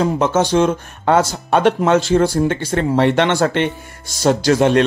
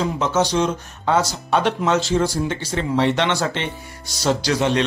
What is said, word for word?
बकासूर आज आदत मालशिरस हिंद केसरी मैदानासाठी सज्ज झालेला